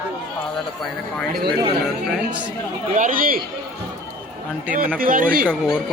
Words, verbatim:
పాదాల పైన కాయిన్స్ పెడుతున్నారు ఫ్రెండ్స్. అంటే మన కోరిక కోరుకు